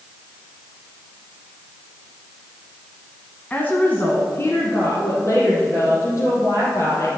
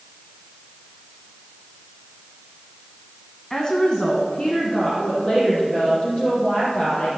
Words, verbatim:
As a result, Peter got what later developed into a black eye